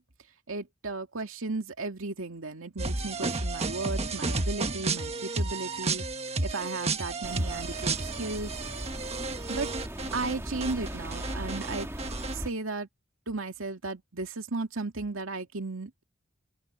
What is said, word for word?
It uh, questions everything then. It makes me question my worth, my ability, my capability, if I have that many adequate skills. But I change it now and I say that to myself that this is not something that I can